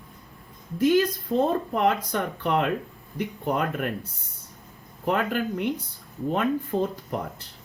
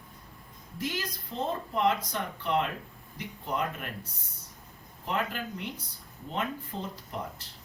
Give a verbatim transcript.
These four parts are called the quadrants. Quadrant means one fourth part.